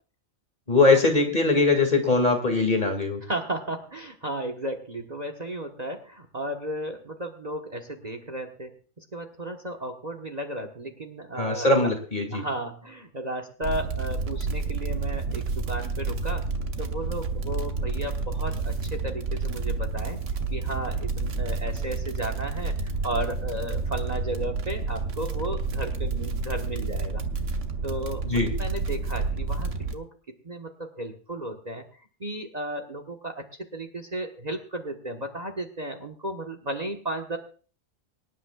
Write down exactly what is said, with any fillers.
वो ऐसे देखते ही लगेगा जैसे कौन आप एलियन आ गए हो। हाँ, एग्ज़ैक्टली तो वैसा ही होता है और मतलब लोग ऐसे देख रहे थे, उसके बाद थोड़ा-सा ऑकवर्ड भी लग रहा था लेकिन हाँ, अ, शर्म रा लगती है। जी। हाँ, रास्ता अ, पूछने के लिए मैं एक दुकान पे रुका, तो वो लोग वो भैया बहुत अच्छे तरीके से मुझे बताएँ कि हाँ, इत अ, ऐसे-ऐसे जाना है और अ, फलना जगह पे आपको वो घर पे मिल घर मिल जाएगा। तो जी। वही मैंने देखा कि वहाँ के लोग कितने मतलब हेल्पफुल होते हैं कि अ, लोगों का अच्छे तरीके से हेल्प कर देते हैं, बता देते हैं। उनको मतलब भले ही पाँच दस